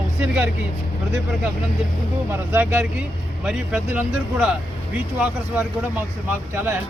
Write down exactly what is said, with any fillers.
హుస్సేన్ గారికి హృదయపూర్వక అభినందన తెలుపుకుంటూ మా రజాక్ గారికి మరియు పెద్దలందరూ కూడా బీచ్ వాకర్స్ వారికి కూడా మాకు మాకు చాలా